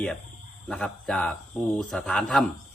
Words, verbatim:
เกียรตินะครับจากปูสถานถ้ำ